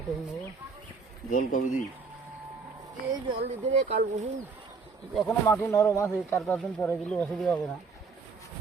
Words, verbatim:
জল কবে দিই? এই জল দিতে কাল বসুন, এখনো মাটি নরম আছে, চার পাঁচ দিন পরে দিলে অসুবিধা হবে না।